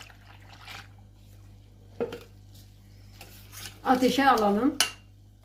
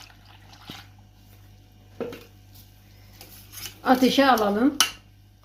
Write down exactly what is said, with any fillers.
Ateşe alalım.